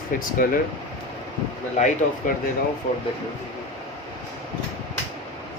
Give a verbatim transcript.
Fix colour. मैं light of कर दे रहा हूँ फॉर द